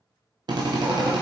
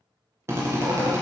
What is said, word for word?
(no speech)